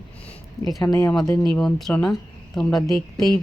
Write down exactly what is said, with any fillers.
এখানেই আমাদের নিমন্ত্রণা, তোমরা দেখতেই